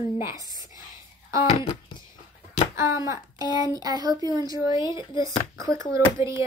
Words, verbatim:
mess. Um, um, and I hope you enjoyed this quick little video.